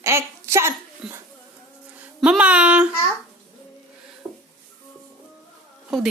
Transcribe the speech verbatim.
Action! Mama!